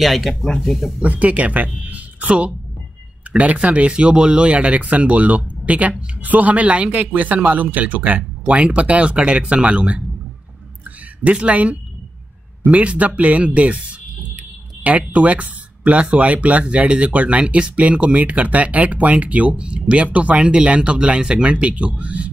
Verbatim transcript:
आई cap plus जे cap plus के cap है। So direction ratio बोल लो या डायरेक्शन बोल दो, ठीक है। सो so, हमें लाइन का इक्वेशन मालूम चल चुका है, पॉइंट पता है, उसका डायरेक्शन मालूम है। This line meets the plane this eight to x plus Y plus Z is equal to nine. इस प्लेन को मीट करता है eight point Q. We have to find the length of the line segment P Q.